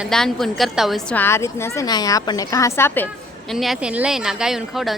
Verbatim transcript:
દાન પુણ્ય કરતા હોય. જો આ રીતના છે ને અહીંયા આપણને ઘાસ આપે અને ત્યાંથી લઈને ગાયોને ખવડાવે.